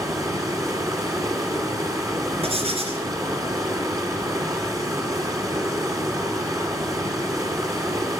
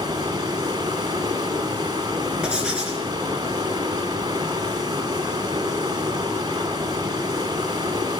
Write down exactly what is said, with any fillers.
(no speech)